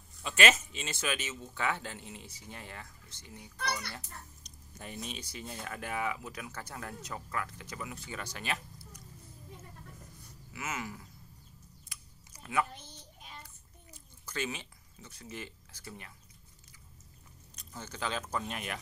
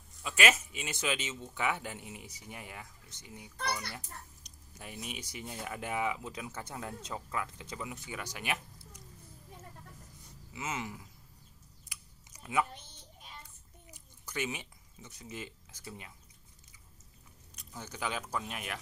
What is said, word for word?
Oke, ini sudah dibuka dan ini isinya ya. Terus ini konnya. Nah, ini isinya ya, ada butiran kacang dan coklat. Kita coba nuksi rasanya. Hmm. Enak. Creamy untuk segi es krimnya. Oke, kita lihat konnya ya.